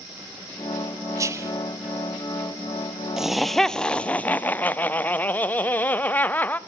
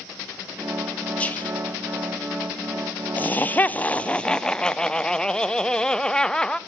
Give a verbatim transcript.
G.